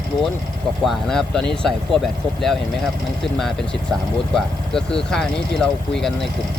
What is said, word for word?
โวลต์กว่าๆนะครับตอนนี้ใส่ขั้วแบตครบแล้วเห็นไหมครับมันขึ้นมาเป็นสิบสามโวลต์กว่าก็คือค่านี้ที่เราคุยกันในกลุ่ม